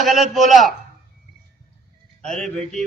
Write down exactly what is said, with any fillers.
गलत बोला। अरे बेटी